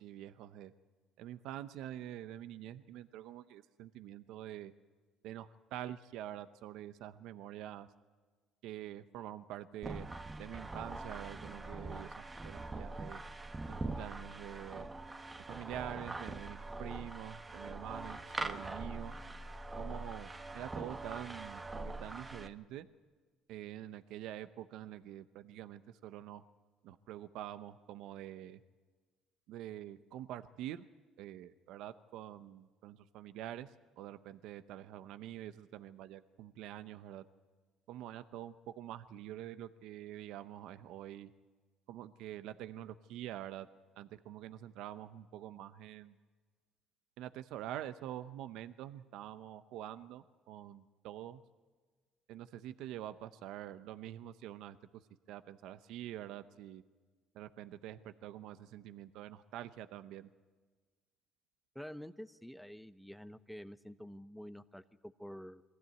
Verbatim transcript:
sí, viejos de, de mi infancia y de, de mi niñez, y me entró como que ese sentimiento de, de nostalgia, ¿verdad? Sobre esas memorias que formaron parte de mi infancia, ¿verdad? Como que esas fotografías de cumpleaños de, de familiares, de mis primos, de mis hermanos, de míos, como era todo tan, como que tan diferente eh, en aquella época en la que prácticamente solo nos, nos preocupábamos como de, de compartir, eh, ¿verdad? Con, con nuestros familiares, o de repente tal vez algún amigo, y eso también vaya cumpleaños, ¿verdad? Como era todo un poco más libre de lo que, digamos, es hoy, como que la tecnología, ¿verdad? Antes como que nos centrábamos un poco más en, en atesorar esos momentos que estábamos jugando con todos. Eh, No sé si te llegó a pasar lo mismo, si alguna vez te pusiste a pensar así, ¿verdad? Si de repente te despertó como ese sentimiento de nostalgia también. Realmente sí, hay días en los que me siento muy nostálgico por